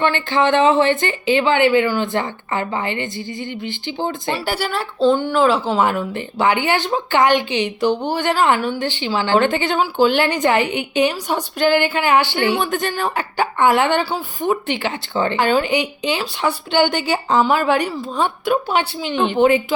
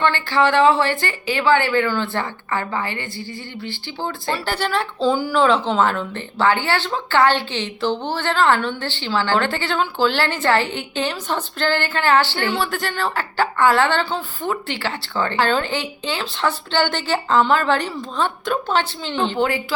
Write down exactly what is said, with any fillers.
অনেক খাওয়া দাওয়া হয়েছে, এবারে বেরোনো যাক। আর বাইরে ঝিরিঝিরি বৃষ্টি পড়ছে, মনটা যেন এক অন্য রকম আনন্দে। বাড়ি আসবো কালকেই, তবুও যেন আনন্দের সীমানা। ওরে থেকে যখন কল্যাণী যাই, এই এইমস হসপিটালের এখানে আসলে এর মধ্যে যেন একটা আলাদা রকম ফুর্তি কাজ করে। কারণ এই এইমস হসপিটাল থেকে আমার বাড়ি মাত্র পাঁচ মিনিট। ওর একটু